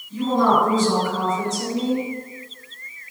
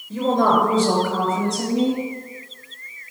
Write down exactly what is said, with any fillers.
You will not lose all confidence in me?